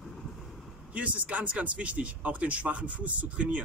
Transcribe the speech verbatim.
Hier ist es ganz, ganz wichtig, auch den schwachen Fuß zu trainieren.